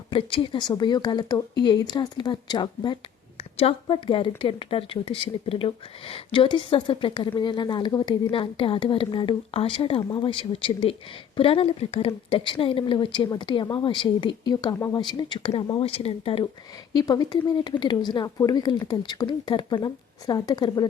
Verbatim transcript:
ప్రత్యేక శుభయోగాలతో ఈ ఐదు రాశుల వారు జాక్పాట్ జాక్పాట్ గ్యారంటీ అంటున్నారు జ్యోతిష నిపుణులు. జ్యోతిష శాస్త్రం ప్రకారం ఈ నెల నాలుగవ తేదీన అంటే ఆదివారం నాడు ఆషాఢ అమావాస్య వచ్చింది. పురాణాల ప్రకారం దక్షిణాయనంలో వచ్చే మొదటి అమావాస్య ఇది. ఈ యొక్క అమావాస్యను చుక్కన అమావాస్యని అంటారు. ఈ పవిత్రమైనటువంటి రోజున పూర్వీకులను తలుచుకుని తర్పణం శ్రాద్ధ కర్మలు